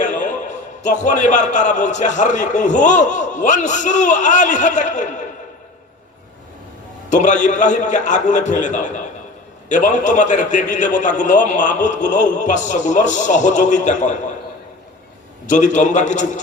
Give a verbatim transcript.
গেল, তখন এবার তারা বলছে হাররিকুহু ওয়ানসুরু আলিহাতাকুম, তোমরা ইব্রাহিমকে আগুনে ফেলে দাও এবং তোমাদের দেবী দেবতাগুলো, মাবুদগুলো, উপাস্যগুলোর সহযোগিতা করো। যদি তোমরা কিছু